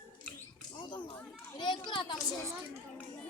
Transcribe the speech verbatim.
రేకురా తమ